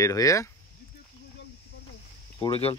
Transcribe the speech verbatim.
বের হয়ে পুরো জল